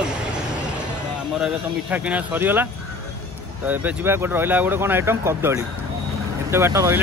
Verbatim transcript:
आमर ए तो मिठा किना सरीगला तो ये गोटे रहा गोटे कौन आइटम कदली एत बाट रही